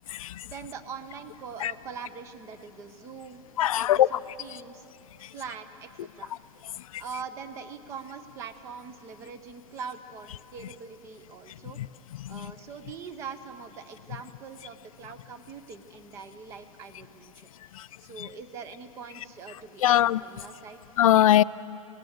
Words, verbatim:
Then the online co- uh, collaboration, that is the Zoom, Microsoft Teams, Slack, et cetera. Uh, then the e-commerce platforms leveraging cloud for scalability also. Uh, so these are some of the examples of the cloud computing in daily life I would mention. So is there any points uh, to be Yeah, added from your side? uh,